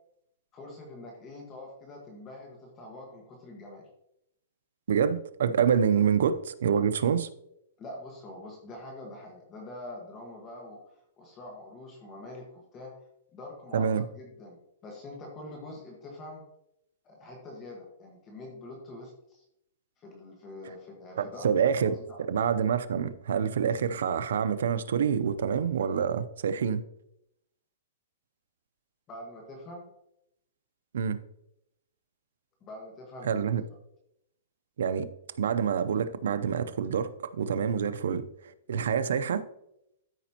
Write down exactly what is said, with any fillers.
فرصة إنك إيه تقف كده تنبهر وتفتح بقك من كتر الجمال. بجد أج- اجمد من من جوت هو جيم اوف ثرونز. لا بص، هو بص، ده حاجة وده حاجة، ده ده دراما بقى و... وصراع عروش وممالك وبتاع، دارك معقد تمام. جدا، بس انت كل جزء بتفهم حتة زيادة، يعني كمية بلوت تويست في ال... في في في طب في دارك الاخر فظيعة. بعد ما افهم هل في الاخر ه- هعمل فعلا ستوري وتمام ولا سايحين؟ بعد ما تفهم امم. بعد ما تفهم ايه هل بالظبط؟ يعني بعد ما بقول لك بعد ما ادخل دارك وتمام وزي الفل الحياة سايحة؟